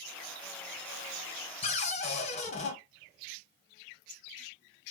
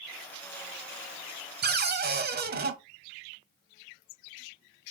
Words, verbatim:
(no speech)